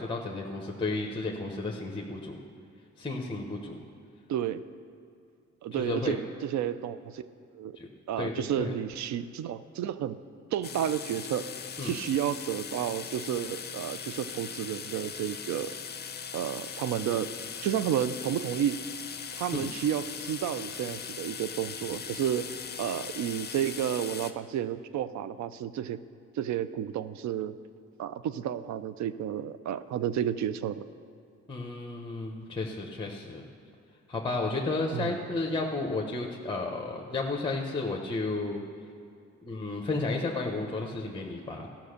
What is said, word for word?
知道这些公司对于这些公司的信息不足，信心不足。对，呃，对，而且这些东西，啊、呃，就是你需这种这个很重大的决策是需要得到就是呃就是投资人的这个呃他们的，就算他们同不同意，他们需要知道你这样子的一个动作。可是呃以这个我老板之前的做法的话，是这些这些股东是。啊，不知道他的这个呃，他的这个决策的。嗯，确实确实。好吧，我觉得下一次要不我就呃，要不下一次我就嗯分享一下关于工作的事情给你吧。